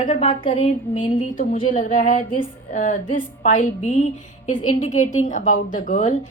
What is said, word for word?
अगर बात करें मेनली तो मुझे लग रहा है this this pile B is indicating about the girl